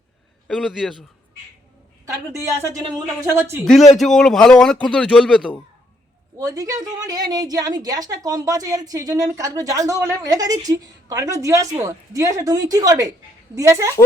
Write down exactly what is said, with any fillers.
এগুলো দিয়ে এসো। কাকু দিয়ে আসার জন্য মুখটা বসে করছি। দিলে ওগুলো ভালো অনেকক্ষণ ধরে জ্বলবে তো। ওইদিকে তোমার এ নেই যে আমি গ্যাসটা কম বাঁচে যাচ্ছে সেই জন্য আমি কাঠগুলো জাল দেবো বলে রেখে দিচ্ছি। কাঠগুলো দিয়ে আসবো, দিয়ে এসে তুমি কি করবে? দিয়ে এসে